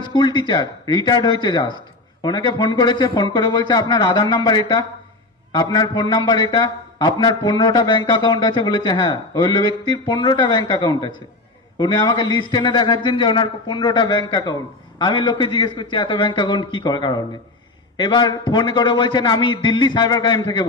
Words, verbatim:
School teacher, retired হয়েছে just, ওনাকে phone করেছে, ফোন করে বলছে আপনার আধার নাম্বার এটা, আপনার ফোন নাম্বার এটা, আপনার পনেরোটা ব্যাংক অ্যাকাউন্ট আছে, বলেছে হ্যাঁ ওই ব্যক্তির পনেরোটা ব্যাংক অ্যাকাউন্ট আছে। উনি আমাকে লিস্ট এনে দেখাচ্ছেন যে ওনার পনেরোটা ব্যাংক অ্যাকাউন্ট। আমি লোককে জিজ্ঞেস করছি এত ব্যাংক অ্যাকাউন্ট কি কারণে? এবার ফোন করে বলছেন আমি দিল্লি সাইবার ক্রাইম থেকে